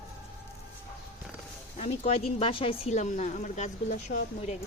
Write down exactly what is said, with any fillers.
আমি কয়দিন বাসায় ছিলাম না, আমার গাছগুলো সব মরে গেছে।